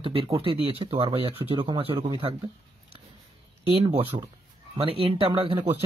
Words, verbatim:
তো বের করতেই দিয়েছে, তো আর বাই একশো যেরকম আছে ওরকমই থাকবে। এন বছর, মানে এনটা আমরা এখানে কোশ্চেন